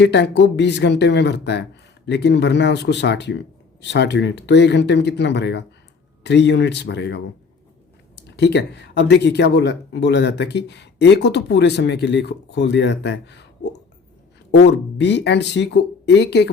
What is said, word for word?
ये टैंक को बीस घंटे में भरता है, लेकिन भरना है उसको साठ यूनिट साठ यूनिट तो एक घंटे में कितना भरेगा? थ्री यूनिट्स भरेगा वो। ठीक है, अब देखिए क्या बोला बोला जाता है कि ए को तो पूरे समय के लिए खोल दिया जाता है और बी एंड सी को एक एक